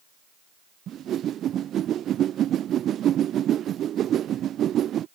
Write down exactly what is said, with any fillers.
(no speech)